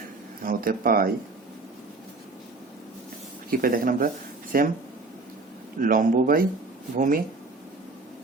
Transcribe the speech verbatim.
হতে পাই কি পাই দেখেন আমরা সেম লম্ব বাই ভূমি